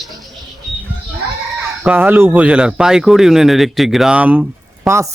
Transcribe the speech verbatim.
কাহালু উপজেলার পাইকড় ইউনিয়নের একটি গ্রাম, পাঁচ